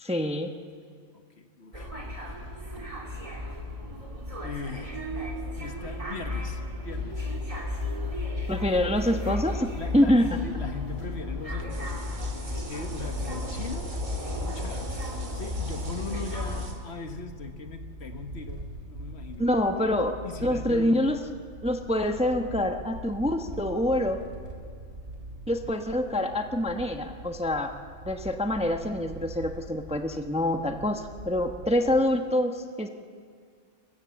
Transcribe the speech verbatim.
Sì. Eh, esta- viernes, viernes. ¿Prefieres los esposos? La, la gente, la gente prefiere los esposos. Es que, o sea, está chido. Pucha, sí, yo con uno ya a veces estoy que me pego un tiro, no me imagino. No, pero Y si los la tres niños tuviera. los, los puedes educar a tu gusto, bueno, los puedes educar a tu manera. O sea, de cierta manera, si el niño es grosero, pues tú le puedes decir no, tal cosa. Pero tres adultos es